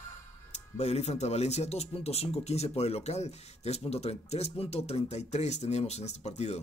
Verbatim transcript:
Valladolid frente a Valencia, dos punto cinco quince por el local, tres punto treinta y tres tenemos en este partido.